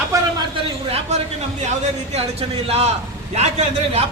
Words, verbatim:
ವ್ಯಾಪಾರ ಮಾಡ್ತಾರೆ. ಇವ್ರ ವ್ಯಾಪಾರಕ್ಕೆ ನಮ್ದು ಯಾವುದೇ ರೀತಿ ಅಡಚಣೆ ಇಲ್ಲ. ಯಾಕೆ ಅಂದ್ರೆ